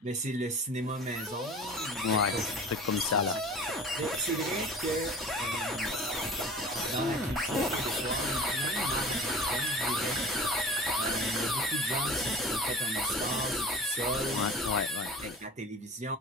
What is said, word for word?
Mais c'est le cinéma maison. Ouais, c'est truc comme ça là. C'est vrai que euh, dans la culture québécoise, comme je disais, il y a beaucoup de gens qui sont faits en histoire, tout seul, ouais, ouais, ouais. Avec la télévision.